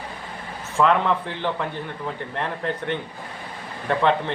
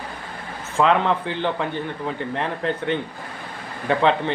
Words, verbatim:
pharma ఫీల్డ్లో పనిచేసినటువంటి manufacturing department